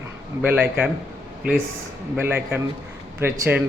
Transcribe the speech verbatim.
Bell icon. Please bell icon press చేయండి.